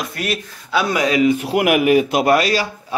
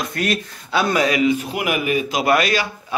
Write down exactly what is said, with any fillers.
فيه. اما السخونه الطبيعيه